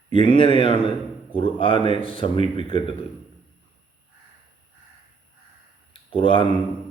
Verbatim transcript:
എങ്ങനെയാണ് ഖുർആനെ സമീപിക്കേണ്ടത്? ഖുർആൻ